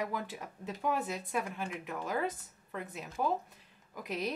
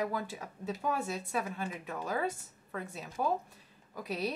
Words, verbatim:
I want to deposit seven hundred dollars, for example. Okay,